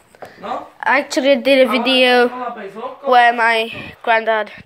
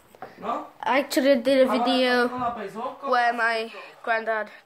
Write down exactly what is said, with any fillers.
No? I took a, did a video where my granddad